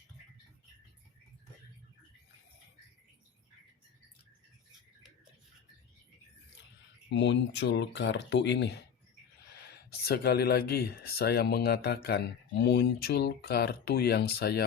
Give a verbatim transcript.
Muncul kartu ini. Sekali lagi saya mengatakan, muncul kartu yang saya